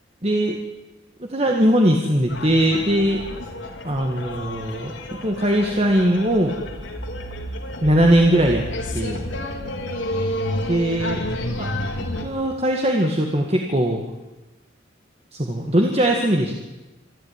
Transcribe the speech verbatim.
で、私は日本に住んでて、で、あの、僕も会社員をななねんぐらいやって、で、僕の会社員の仕事も結構、その土日は休みでした。